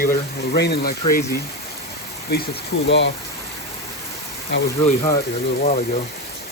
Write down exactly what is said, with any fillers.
It was raining like crazy. At least it's cooled off. That was really hot there a little while ago.